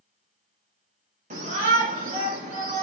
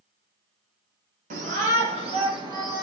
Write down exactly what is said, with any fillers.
(no speech)